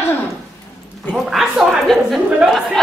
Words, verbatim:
I saw how you was moving upstairs.